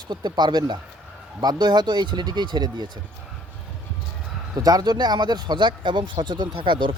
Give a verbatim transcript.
করতে পারবেন না, বাধ্য হয়ে হয়তো এই ছেলেটিকেই ছেড়ে দিয়েছেন। তো যার জন্যে আমাদের সজাগ এবং সচেতন থাকা দরকার।